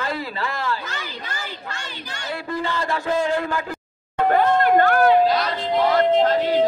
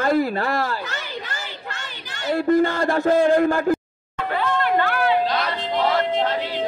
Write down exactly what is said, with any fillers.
ঠাই নাই এই বিনা দাসের এই মাটি